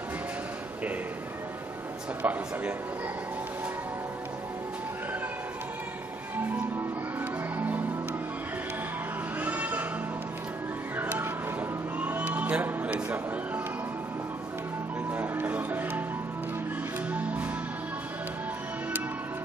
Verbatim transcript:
Eh,再绑一下边。OK， 我来下回。